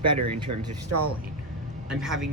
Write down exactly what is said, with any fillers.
better in terms of stalling. I'm having